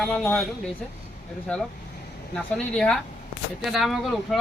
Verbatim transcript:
মাল নহয় এইটো দিছে এইটো চাই লওক নাচনী দিহা এতিয়া দাম হৈ গ'ল ওঠৰ